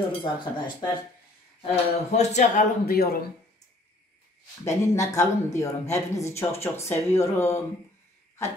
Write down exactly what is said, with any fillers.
diyoruz arkadaşlar. Ee, hoşça kalın diyorum. Benimle kalın diyorum. Hepinizi çok çok seviyorum. Hadi